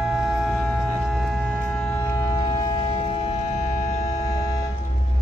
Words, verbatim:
(no speech)